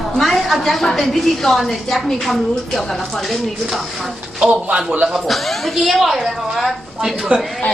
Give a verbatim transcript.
ไม่เอาแจ็คมาเป็นพิธีกรเนี่ยแจ็คมีความรู้เกี่ยวกับละครเรื่องนี้หรือเปล่าคะโอ้ผมอ่านหมดแล้วครับผมเมื่อกี้ยังบอกอยู่เลยค่ะว่า